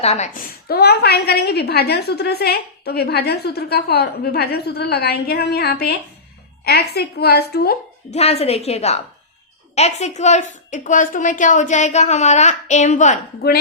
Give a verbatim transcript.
बताना है। तो वो हम फाइंड करेंगे विभाजन सूत्र से। तो विभाजन सूत्र का विभाजन सूत्र लगाएंगे हम यहाँ पे x इक्वल्स टू, ध्यान से देखिएगा, x इक्वल्स इक्वल्स टू में क्या हो जाएगा हमारा एम वन गुणे